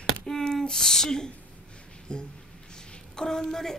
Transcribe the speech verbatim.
嗯是嗯，転んだれ